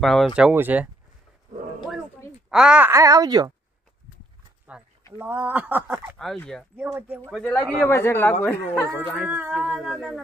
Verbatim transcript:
પણ હવે જવું છે આ આવજો આવી ગયા પછી લાગી ગયો ભાઈ લાગુ